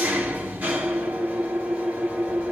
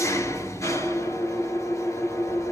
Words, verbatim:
(no speech)